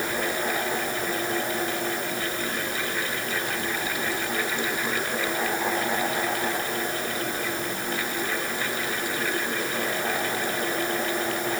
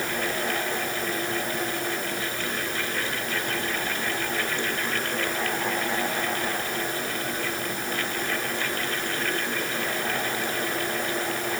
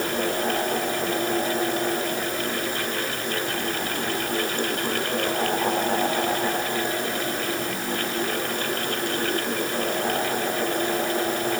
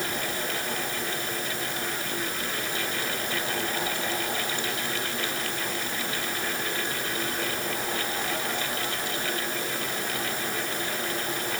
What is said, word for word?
(no speech)